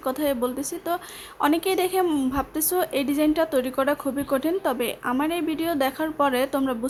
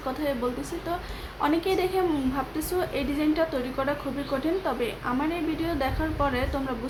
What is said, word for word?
কথাই বলতেছি। তো অনেকেই দেখে ভাবতেছো এই ডিজাইনটা তৈরি করা খুবই কঠিন, তবে আমার এই ভিডিও দেখার পরে তোমরা